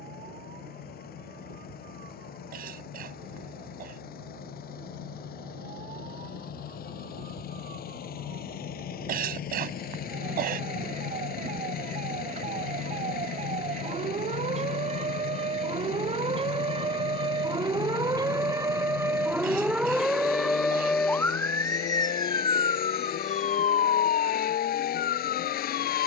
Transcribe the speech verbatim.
(no speech)